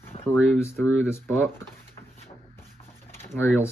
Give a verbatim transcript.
peruse through this book, where you'll